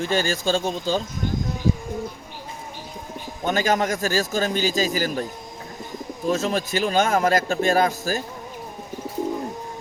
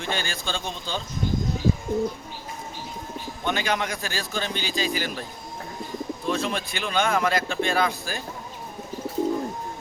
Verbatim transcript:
দুইটাই রেস করা কবুতর, অনেকে আমার কাছে রেস করে মিলি চাইছিলেন ভাই, তো ওই সময় ছিল না, আমার একটা পেয়ার আসছে।